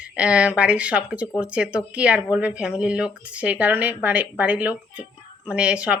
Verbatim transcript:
বাড়ির সব কিছু করছে, তো কি আর বলবে ফ্যামিলির লোক, সেই কারণে বাড়ি বাড়ির লোক মানে সব